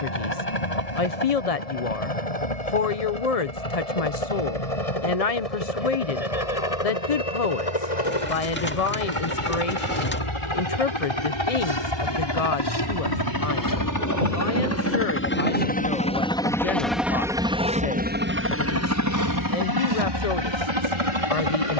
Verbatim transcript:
Socrates, I feel that you are, for your words touch my soul, and I am persuaded that good poets, by a divine inspiration, interpret the things of the gods to us kindly. I am sure that I should know what the general ought to say, and you rhapsodists are the